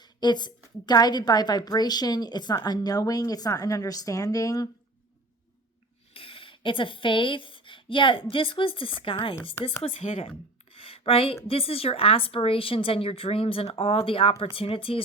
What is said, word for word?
It's guided by vibration. It's not a knowing. It's not an understanding. It's a faith. Yeah, this was disguised. This was hidden, right? This is your aspirations and your dreams and all the opportunities